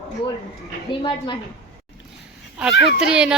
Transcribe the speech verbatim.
બોલ ડીમાર્ટ માંથી આ કૂતરી એના